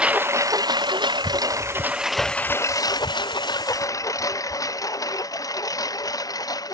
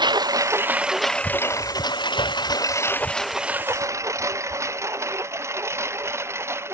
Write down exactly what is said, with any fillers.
(no speech)